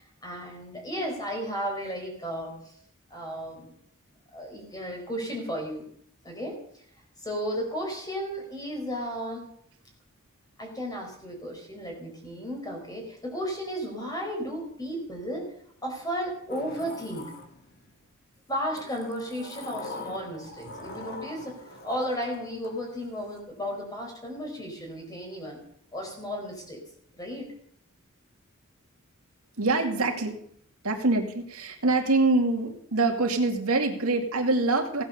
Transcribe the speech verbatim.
And yes, I have a like um, um, a question for you. Okay, so the question is, uh, I can ask you a question. Let me think. Okay, the question is, why do people often overthink fast conversation or small mistakes? If you notice, all the time we overthink over- about the past conversation with anyone or small mistakes, right? Yeah, exactly. Definitely. And I think the question is very great. I will love to